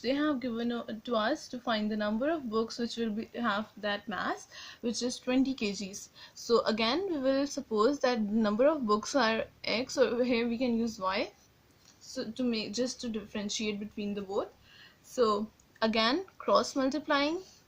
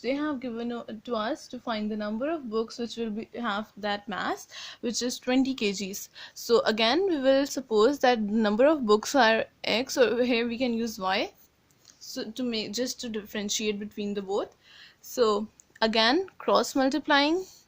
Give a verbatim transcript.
they have given uh, to us to find the number of books which will be have that mass, which is twenty kilograms. So again we will suppose that the number of books are X, or here we can use Y, so to make just to differentiate between the both. So again cross multiplying,